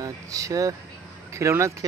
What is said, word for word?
अच्छा खिलौना